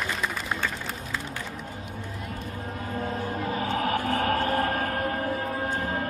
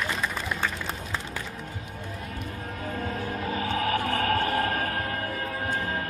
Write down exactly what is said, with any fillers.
(no speech)